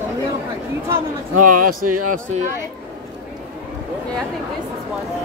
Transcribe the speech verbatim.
Oh, I see, I see it. Yeah, I think this is one.